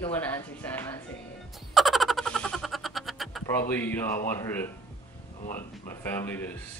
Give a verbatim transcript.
don't want to answer, so I'm answering it. Probably, you know, I want her to, I want my family to